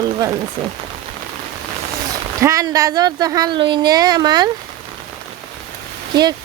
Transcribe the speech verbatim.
বানছে ঠান্ডা জ্বর তো হাল লই নে আমার কি